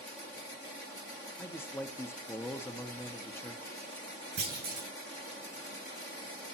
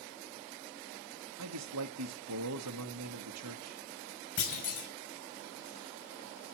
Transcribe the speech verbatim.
I just like these quarrels among men of the church.